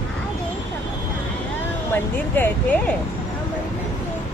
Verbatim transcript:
मंदिर गए थे।